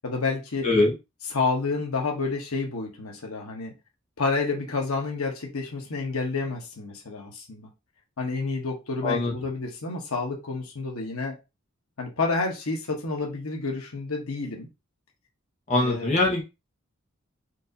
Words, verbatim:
Ya da belki Evet. sağlığın daha böyle şey boyutu mesela, hani, parayla bir kazanın gerçekleşmesini engelleyemezsin mesela aslında. Hani, en iyi doktoru belki Anladım. bulabilirsin ama sağlık konusunda da yine, hani, para her şeyi satın alabilir görüşünde değilim. Anladım. Eee Yani